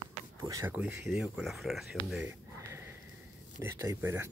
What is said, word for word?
pues ha coincidido con la floración de, de esta hiperactividad.